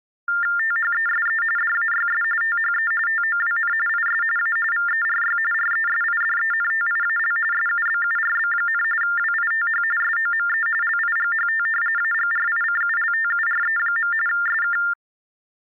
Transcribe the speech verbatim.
(no speech)